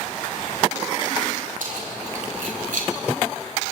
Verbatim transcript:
(no speech)